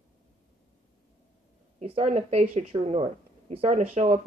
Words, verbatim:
You're starting to face your true north. You're starting to show up